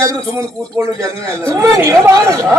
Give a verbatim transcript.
ಸುಮ್ಮನೆ ಕೂತ್ಕೊಂಡು ಜನ